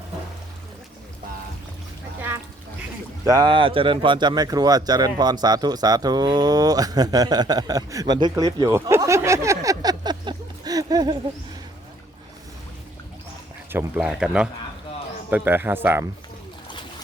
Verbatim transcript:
จ้าเจริญพรจำแม่ครัวเจริญพรสาธุสาธุบันทึกคลิปอยู่ชมปลากันเนาะตั้งแต่ห้าสาม